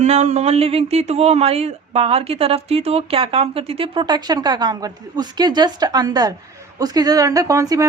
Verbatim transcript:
Non living थी तो वो हमारी बाहर की तरफ थी, तो वो क्या काम करती थी, प्रोटेक्शन का काम करती थी। उसके जस्ट अंदर उसके जस्ट अंदर कौन सी